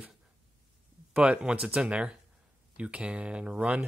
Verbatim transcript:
but once it's in there, you can run